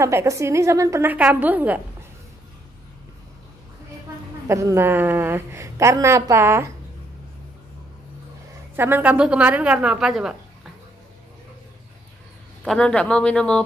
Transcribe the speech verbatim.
Sampai ke sini zaman pernah kambuh nggak? Pernah. Karena apa? Zaman kambuh kemarin karena apa coba? Karena nggak mau minum